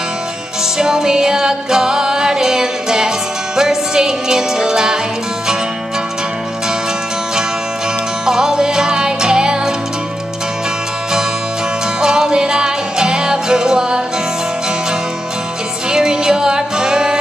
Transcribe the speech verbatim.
Show me a garden that's bursting into life. All that I am, all that I ever was, is here in your